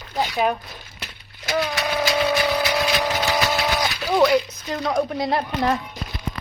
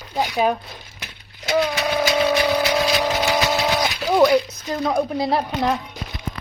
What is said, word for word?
Let go. Oh, oh, it's still not opening up enough.